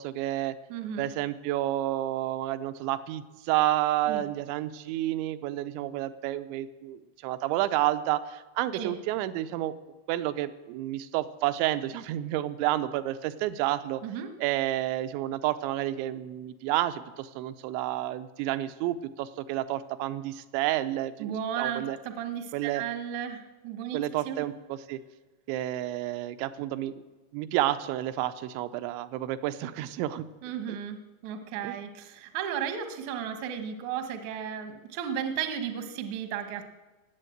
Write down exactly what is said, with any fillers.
che per Mh-mh. esempio magari non so, la pizza, Mh. gli arancini, quelle diciamo quelle pe quei mhmm, diciamo a tavola calda, anche se Sì. ultimamente diciamo quello che mi sto facendo diciamo per il mio compleanno, poi per festeggiarlo, Mh-mh. è diciamo una torta magari che mi piace, piuttosto non so la il tiramisù, piuttosto che la torta pan di stelle, ci ci diciamo Buona, quelle torta pan di quelle stelle, quelle torte buonissimo. un po' sì, che che appunto mi mi piacciono e le faccio diciamo per proprio per queste occasioni. Mh-mh, okay. Allora io ci sono una serie di cose che c'è un ventaglio di possibilità che a